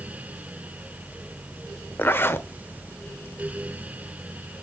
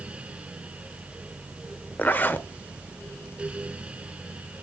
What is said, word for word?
(no speech)